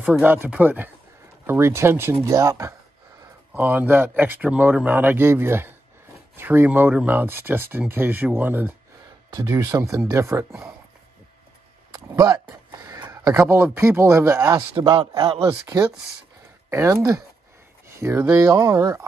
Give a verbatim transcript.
Forgot to put a retention gap on that extra motor mount. I gave you three motor mounts just in case you wanted to do something different. But a couple of people have asked about Atlas kits, and here they are.